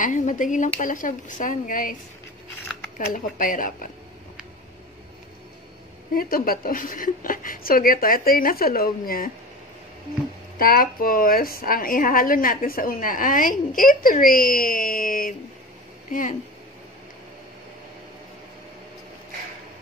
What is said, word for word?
Ah, madali lang pala siya buksan, guys. Kala ko pahirapan. Ito ba to? So, ito. Ito yung nasa loob niya. Tapos, ang ihahalo natin sa una ay Gatorade. Ayan.